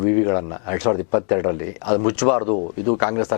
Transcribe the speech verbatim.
ವಿವಿಗಳನ್ನು ಎರಡು ಸಾವಿರದ ಇಪ್ಪತ್ತೆರಡರಲ್ಲಿ ಅದು ಮುಚ್ಚಬಾರ್ದು, ಇದು ಕಾಂಗ್ರೆಸ್